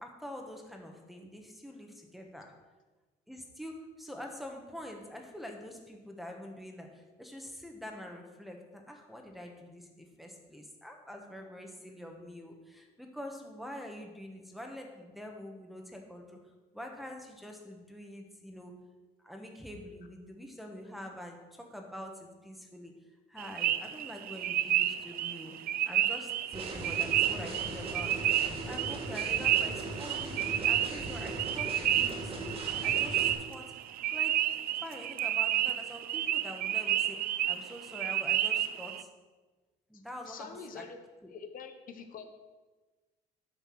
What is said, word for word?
after all those kind of things, they still live together. It's still so at some point, I feel like those people that have been doing that, they should sit down and reflect that ah, why did I do this in the first place? Ah, that's very, very silly of me. Oh. Because why are you doing this? Why let the devil, you know, take control? Why can't you just do it, you know, amicably with the wisdom you have and talk about it peacefully? Hi, I don't like when you do this to me. Oh. I'm just saying what that is what I feel about it. I'm okay, I never but it's okay. I'm so sorry. I thought this. I just thought like fine think about that. There's some people that would never say, I'm so sorry, I, I just thought that was what Sorry happened is to like. actually a very difficult